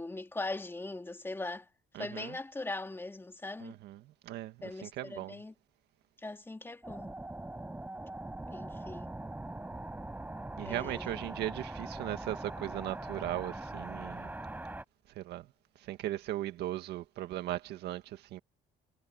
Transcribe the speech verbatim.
me coagindo, sei lá. Foi bem Uhum, natural mesmo, sabe? uhum. É, Foi uma assim que é mistura bom. bem assim que é bom. Enfim, E realmente hoje em dia é difícil, né, ser essa coisa natural assim, e, sei lá, sem querer ser o idoso problematizante assim.